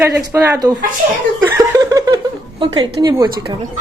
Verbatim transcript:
eksponatów. Okej, okay, to nie było ciekawe.